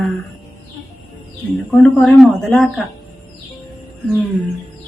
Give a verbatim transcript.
എന്നെ കൊണ്ട് കുറെ മുതലാക്കാം.